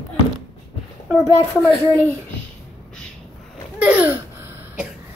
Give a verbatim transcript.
We're back from our journey.